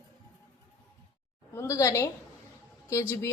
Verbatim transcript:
ముందుగానే కేజీ బియ్యం